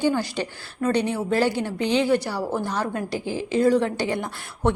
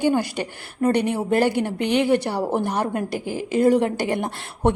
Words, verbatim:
ಅಷ್ಟೇ ನೋಡಿ, ನೀವು ಬೆಳಗಿನ ಬೇಗ ಜಾವ ಒಂದು ಆರು ಗಂಟೆಗೆ ಏಳು ಗಂಟೆಗೆಲ್ಲ ಹೋಗಿ